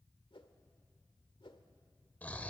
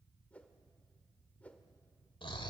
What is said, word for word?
(no speech)